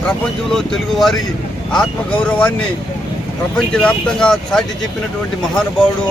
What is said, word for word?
ప్రపంచంలో తెలుగువారి ఆత్మగౌరవాన్ని ప్రపంచవ్యాప్తంగా చాటి చెప్పినటువంటి మహానుభావుడు.